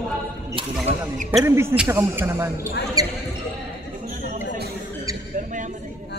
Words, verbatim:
Hindi ko lang alam. Pero yung business na kamusta naman?